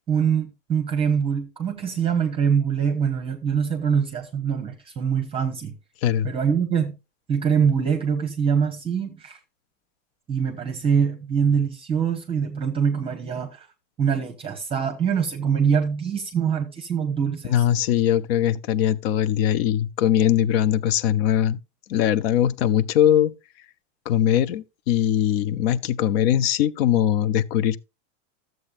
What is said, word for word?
un, un crème brûlée. ¿Cómo es que se llama el crème brûlée? Bueno, yo, yo no sé pronunciar sus nombres, que son muy fancy, Claro. pero hay uno que, el crème brûlée creo que se llama así, y me parece bien delicioso, y de pronto me comería una leche asada. Yo no sé, comería hartísimos, hartísimos No, dulces. sí, yo creo que estaría todo el día ahí comiendo y probando cosas nuevas. La verdad me gusta mucho comer y más que comer en sí, como descubrir